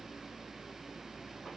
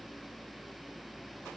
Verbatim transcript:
(no speech)